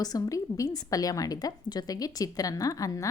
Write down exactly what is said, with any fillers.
ಕೋಸಂಬರಿ beans ಪಲ್ಯ ಮಾಡಿದ್ದೆ, ಜೊತೆಗೆ ಚಿತ್ರಾನ್ನ, ಅನ್ನ,